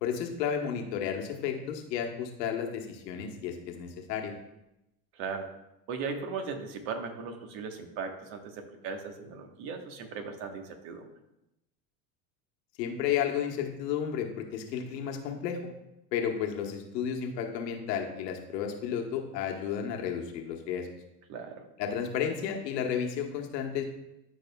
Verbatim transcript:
Por eso es clave monitorear los efectos y ajustar las decisiones si es que es necesario. Claro. Oye, ¿hay formas de anticipar mejor los posibles impactos antes de aplicar estas tecnologías o siempre hay bastante incertidumbre? Siempre hay algo de incertidumbre porque es que el clima es complejo, pero pues los estudios de impacto ambiental y las pruebas piloto ayudan a reducir los riesgos. Claro. La transparencia y la revisión constante